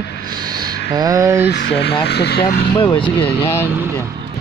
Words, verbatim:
Đấy, xe nát xe chém mới bởi sự kiện nha.